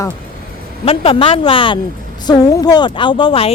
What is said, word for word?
มันประมาณว่าสูงโพดเอาบ่ไหว